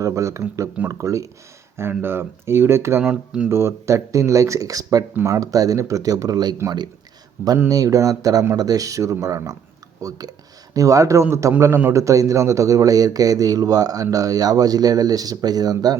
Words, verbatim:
Bell icon click ಮಾಡ್ಕೊಳ್ಳಿ. And ಈ ವಿಡಿಯೋಕ್ಕೆ ನಾನು ಒಂದು ತರ್ಟೀನ್ ಲೈಕ್ಸ್ ಎಕ್ಸ್ಪೆಕ್ಟ್ ಮಾಡ್ತಾ ಇದ್ದೀನಿ. ಪ್ರತಿಯೊಬ್ಬರು ಲೈಕ್ ಮಾಡಿ. ಬನ್ನಿ ವಿಡಿಯೋನ ತಡ ಮಾಡೋದೇ ಶುರು ಮಾಡೋಣ. ಓಕೆ, ನೀವು ಆಲ್ರೆಡಿ ಒಂದು ತಮಿಳನ್ನು ನೋಡುತ್ತಾ ಹಿಂದಿನ ಒಂದು ತೊಗರಿಬೇಳೆ ಏರಿಕೆ ಇದೆ ಇಲ್ವಾ, ಆ್ಯಂಡ್ ಯಾವ ಜಿಲ್ಲೆಯಲ್ಲಿ ಎಷ್ಟು ಪ್ರೈಸ್ ಇದೆ ಅಂತ